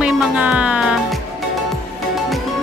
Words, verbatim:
May mga